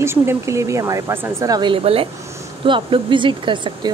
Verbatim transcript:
English medium के लिए भी हमारे पास आंसर अवेलेबल है, तो आप लोग विजिट कर सकते हो।